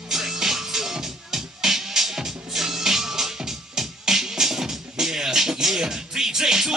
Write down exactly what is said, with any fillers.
Yeah, yeah. D J two